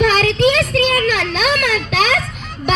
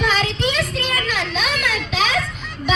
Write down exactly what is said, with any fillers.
भारतीय स्त्रियांना न मागताच